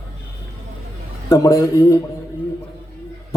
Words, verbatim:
നമ്മുടെ ഈ